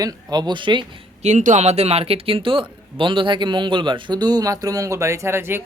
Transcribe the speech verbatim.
অবশ্যই। কিন্তু আমাদের মার্কেট কিন্তু বন্ধ থাকে মঙ্গলবার, শুধুমাত্র মঙ্গলবার, এছাড়া যে